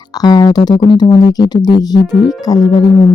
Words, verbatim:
আর ততক্ষণে তোমাদেরকে একটু দেখিয়ে দিই কালীবাড়ি মন্দির।